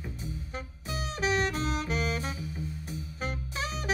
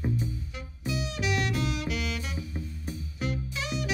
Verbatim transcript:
(no speech)